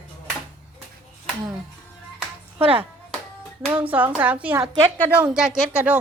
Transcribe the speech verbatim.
อืมพุ่นอ่ะหนึ่งสองสามสี่ห้าเจ็ดกระดงจ้าเจ็ดกระดง